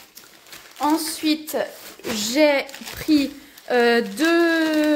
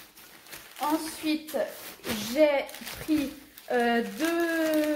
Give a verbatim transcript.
Ensuite, j'ai pris euh, deux